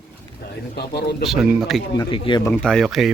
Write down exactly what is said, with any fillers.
So nakik nakikiyabang tayo kay